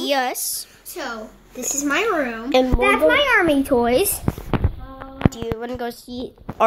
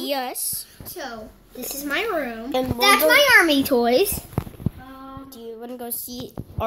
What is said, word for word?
Yes. So, this is my room. And That's we'll my army toys. Uh, do you want to go see